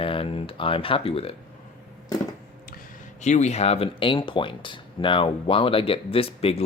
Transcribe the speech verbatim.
and I'm happy with it. Here we have an aim point. Now, why would I get this big